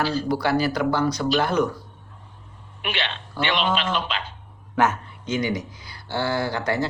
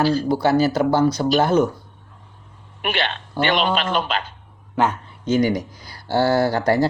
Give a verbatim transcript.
bukannya terbang sebelah lu? Enggak, dia oh. lompat-lompat. Nah, gini nih, e, katanya